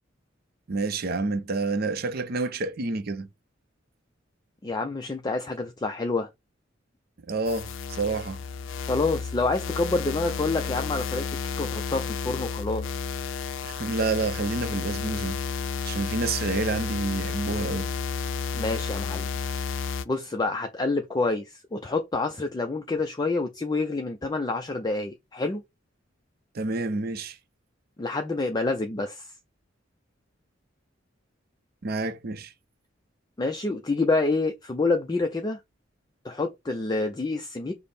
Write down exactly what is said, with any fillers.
ماشي يا عم، انت نا- شكلك ناوي تشقيني كده. يا عم مش انت عايز حاجة تطلع حلوة؟ اه بصراحة. خلاص لو عايز تكبر دماغك اقول لك يا عم على طريقة الكيكة وتحطها في الفرن وخلاص. لا لا، خلينا في البسبوسة عشان في ناس في العيلة عندي بيحبوها أوي. ماشي يا معلم. بص بقى هتقلب كويس وتحط عصرة ليمون كده شوية وتسيبه يغلي من ثمانية ل عشر دقايق. حلو. تمام ماشي. لحد ما يبقى لزج بس. معاك ماشي. ماشي. وتيجي بقى ايه في بولة كبيرة كده، تحط ال- دقيق السميد